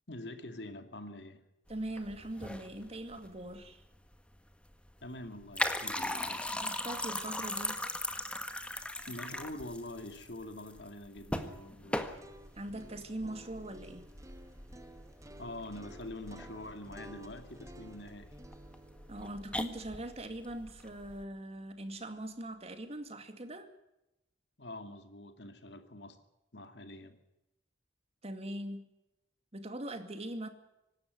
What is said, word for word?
ازيك يا زينب عاملة ايه؟ تمام، الحمد لله. انت ايه الاخبار؟ تمام والله الحمد لله. مختفي الفترة دي؟ مشغول والله، الشغل ضغط علينا جدا اليومين دول. عندك تسليم مشروع ولا ايه؟ اه انا بسلم المشروع اللي معايا دلوقتي تسليم نهائي. اه، انت كنت شغال تقريبا في انشاء مصنع تقريبا، صح كده؟ اه مظبوط، انا شغال في مصنع حاليا. تمام. بتقعدوا قد ايه مثلا؟